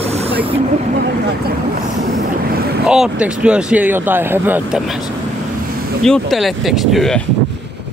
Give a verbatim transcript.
Ootteks työ siellä jotain höpöttämässä? Jutteletteks työ?